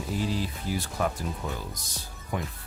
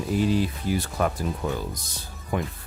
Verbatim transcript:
eighty fuse Clapton coils, zero point